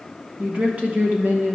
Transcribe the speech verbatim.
You drifted your dominion